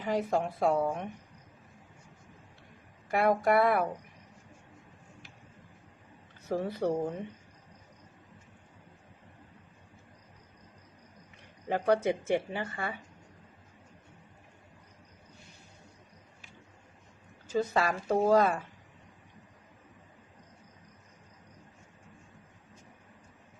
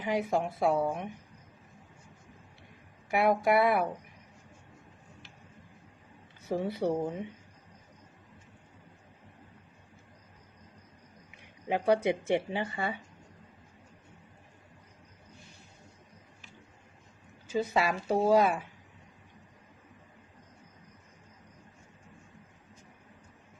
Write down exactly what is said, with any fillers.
ให้สองสองเก้าเก้าศูนย์ศูนย์แล้วก็เจ็ดเจ็ดนะคะชุดสามตัว